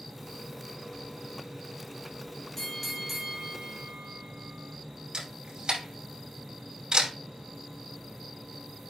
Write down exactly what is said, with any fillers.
(no speech)